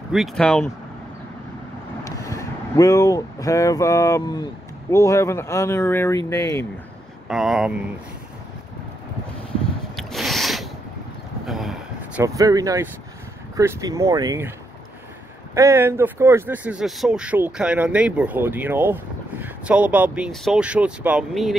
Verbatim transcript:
Greek town will have um, will have an honorary name. Um, uh, it's a very nice, crispy morning, and of course, this is a social kind of neighborhood. You know, it's all about being social. It's about meeting.